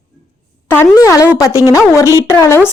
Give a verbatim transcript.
தண்ணி அளவு பார்த்தீங்கன்னா ஒரு லிட்டர் அளவு